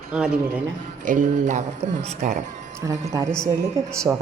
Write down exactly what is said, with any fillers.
ആദ്യമേ തന്നെ എല്ലാവർക്കും നമസ്കാരം. അതൊക്കെ താരശ്ശേരിയിലേക്ക് സ്വാഗതം.